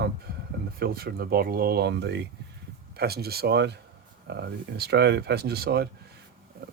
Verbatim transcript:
pump and the filter and the bottle all on the passenger side. Uh, in Australia, the passenger side. Uh,